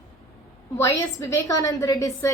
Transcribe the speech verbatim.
YS Vivekananda Reddy